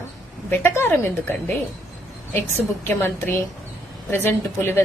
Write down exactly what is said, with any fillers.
వెటకారం ఎందుకండి? ఎక్స్ ముఖ్యమంత్రి, ప్రెజెంట్ పులివెందుల